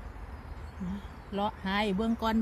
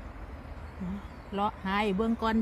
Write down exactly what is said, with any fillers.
เลาะหายเบื้องก่อน